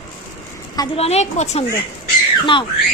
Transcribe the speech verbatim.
দাদুর অনেক পছন্দ। নাও।